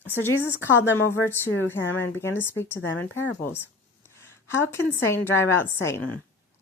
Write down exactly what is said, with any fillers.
So Jesus called them over to him and began to speak to them in parables. How can Satan drive out Satan?